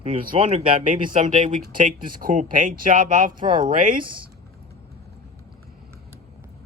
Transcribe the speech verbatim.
I was wondering that maybe someday we could take this cool paint job out for a race.